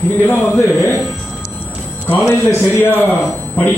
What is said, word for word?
இவங்கெல்லாம் வந்து காலேஜில் சரியாக படி